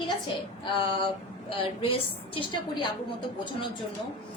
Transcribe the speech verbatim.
ঠিক আছে, ড্রেস চেষ্টা করি আপুর মতো বোঝানোর জন্য।